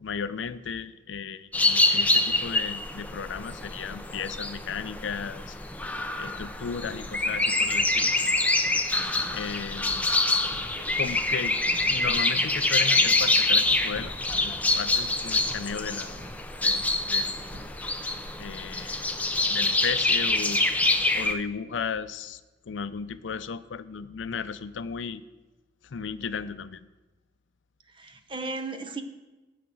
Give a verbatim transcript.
mayormente eh, en este tipo de, de programas serían piezas mecánicas, estructuras y cosas así por el estilo. Eh, como que normalmente que suelen hacer para sacar estos modelos, hacen un escaneo de la, de, de, eh, de la especie o, o lo dibujas con algún tipo de software. No, me resulta muy, muy inquietante también. Um, sí.